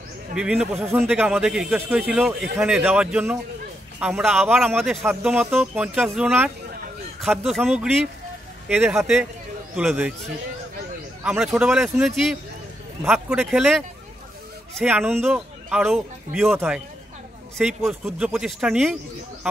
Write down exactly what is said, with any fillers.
বিভিন্ন প্রশাসন থেকে আমাদেরকে রিকোয়েস্ট করেছিল এখানে দেওয়ার জন্য। আমরা আবার আমাদের সাধ্যমতো পঞ্চাশ জনার খাদ্য সামগ্রী এদের হাতে তুলে দিয়েছি। আমরা ছোটোবেলায় শুনেছি ভাগ করে খেলে সেই আনন্দ আরও বৃহৎ হয়। সেই ক্ষুদ্র প্রচেষ্টা নিয়েই